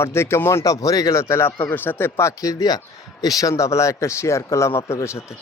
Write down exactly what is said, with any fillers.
আর দেখে মনটা ভরে গেল। তাহলে আপনাদের সাথে পাখির দিয়া এই সন্ধ্যাবেলা একটা শেয়ার করলাম আপনাদের সাথে।